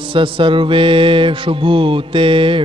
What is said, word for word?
स सर्वेषु भूतेषु